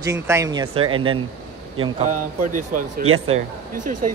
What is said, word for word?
Time niya, sir, and then yung uh, for this one, sir. Yes, sir. User size